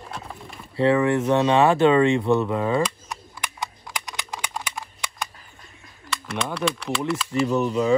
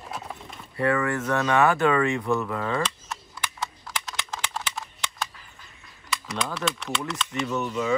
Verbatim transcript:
Here is another revolver. Another police revolver.